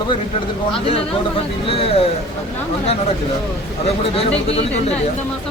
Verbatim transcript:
இந்த மாசம்